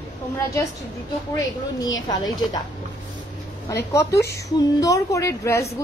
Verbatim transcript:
তোমরা জাস্ট দ্রুত করে এগুলো নিয়ে ফেলো। এই যে দেখো মানে কত সুন্দর করে ড্রেসগুলো